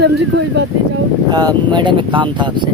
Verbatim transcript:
जी कोई बात नहीं, जाओ। मैडम एक काम था आपसे।